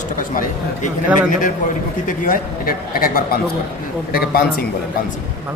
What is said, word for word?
স্টকাস মারে এইখানে ম্যাগনেটের পরিপ্রেক্ষিতে কি হয় এটা এক একবার পাঞ্চ করে এটাকে পাঞ্চিং বলে পাঞ্চিং